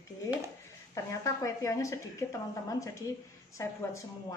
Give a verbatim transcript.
Ternyata kue tiawnya sedikit teman-teman, jadi saya buat semua.